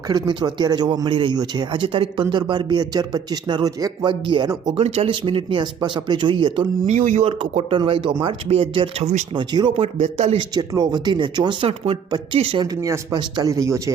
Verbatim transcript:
ખેડૂત મિત્રો અત્યારે જોવા મળી રહ્યો છે આજે તારીખ પંદર બાર બે હજાર પચીસના રોજ એક વાગ્યે અને ઓગણચાલીસ મિનિટની આસપાસ આપણે જોઈએ તો ન્યૂયોર્ક કોટન વાયદો માર્ચ બે હજાર છવ્વીસનો ઝીરો પોઈન્ટ બેતાલીસ જેટલો વધીને ચોસઠ પોઈન્ટ પચીસ સેન્ટની આસપાસ ચાલી રહ્યો છે।